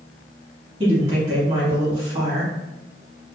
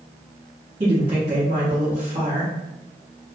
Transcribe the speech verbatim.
He didn't think they'd mind a little fire.